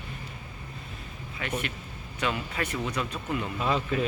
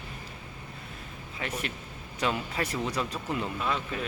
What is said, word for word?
팔십 점, 팔십오 점 조금 넘는. 아 그래.